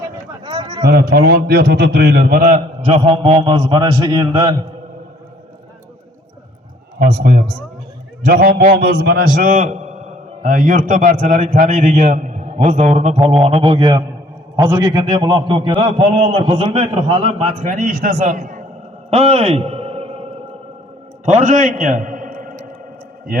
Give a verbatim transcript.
Mana palvon yotib turinglar. Mana jahon bomiz, mana shu elda az qo'yamiz. Jahon bomiz mana shu yurtda barchalaring taniydigan, o'z davrining palvoni bo'lgan. Hozirgi kunda ham uloq ko'p kerak. Palvonlar buzilmay turib, hali madhani ishtasan. Ey! Torjangga.